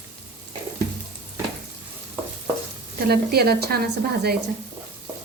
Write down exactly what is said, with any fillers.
त्याला तेलात छान असं भाजायचं.